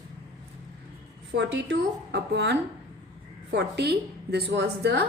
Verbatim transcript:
forty-two upon forty, this was the